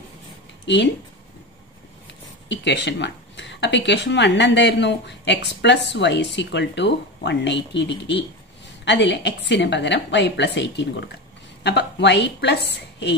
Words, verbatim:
in equation one. അപ്പോൾ equation one എന്തായിരുന്നു? x plus y is equal to one hundred eighty degree. അതിൽ x ന് പകരം y plus eighteen കൊടുക്കാം. അപ്പോൾ y plus